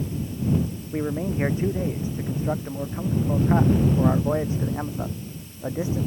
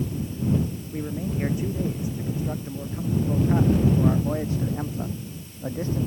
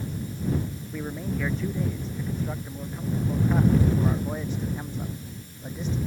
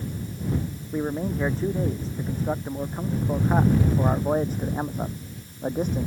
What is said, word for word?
We remained here two days to construct a more comfortable craft for our voyage to the Amazon, a distance